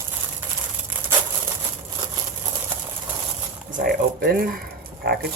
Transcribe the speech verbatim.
As I open the package